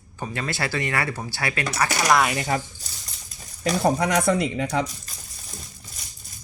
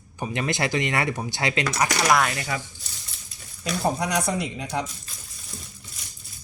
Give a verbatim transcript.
ผมยังไม่ใช้ตัวนี้นะเดี๋ยวผมใช้เป็น Arcline นะครับเป็นของ Panasonic นะครับ